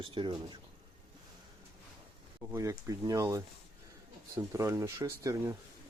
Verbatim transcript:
шестереночку. Того, як підняли центральне шестерня,